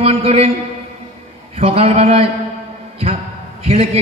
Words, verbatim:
করেন সকালবেলায় ছেলেকে